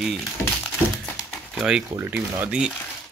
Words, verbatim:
क्या ही क्वालिटी बना दी।